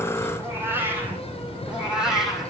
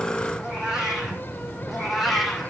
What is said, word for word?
(no speech)